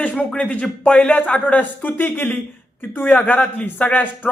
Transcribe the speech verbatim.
देशमुखने तिची पहिल्याच आठवड्यात स्तुती केली की तू या घरातली सगळ्यात